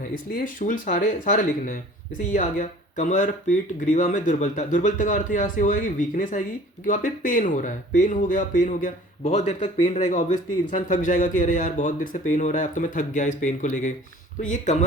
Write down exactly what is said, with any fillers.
इसलिए शूल सारे सारे लिखने हैं। जैसे ये आ गया कमर पीठ ग्रीवा में दुर्बलता, दुर्बलता का अर्थ यहाँ से होगा कि वीकनेस आएगी, क्योंकि वहाँ पे पेन हो रहा है, पेन हो गया पेन हो गया बहुत देर तक पेन रहेगा, ऑब्वियसली इंसान थक जाएगा कि अरे यार बहुत देर से पेन हो रहा है, अब तो मैं थक गया इस पेन को लेके। तो ये कमर